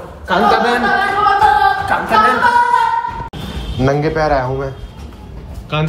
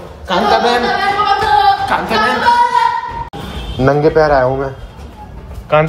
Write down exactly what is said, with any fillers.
कांता बहन, कांता बहन, नंगे पैर आया हूँ मैं।